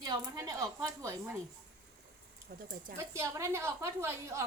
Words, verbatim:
เดี๋ยวมันท่านได้ออกข้อถ่วยมานี่เขาต้องไปจ้างก๋วยเตี๋ยวมันท่านได้ออกข้อถ่วยออก